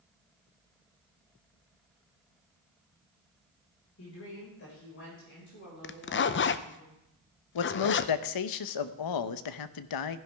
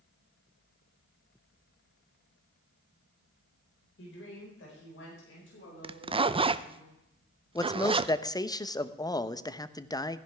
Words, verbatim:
He dreamed that he went into a lonely cabin. What's most vexatious of all is to have to die